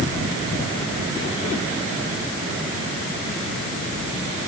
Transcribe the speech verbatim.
(no speech)